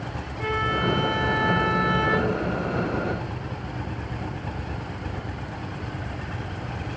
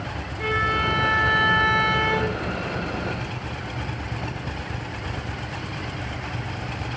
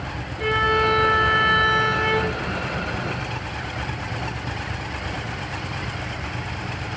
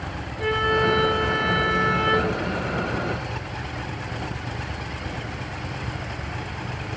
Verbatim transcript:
(no speech)